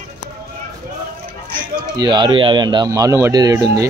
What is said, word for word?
ఈ ఆరు యాభై అంట మాలు వడ్డీ రేటు ఉంది.